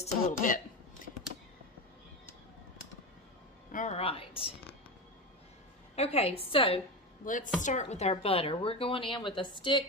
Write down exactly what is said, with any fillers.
just a little bit. All right. Okay, so let's start with our butter. We're going in with a stick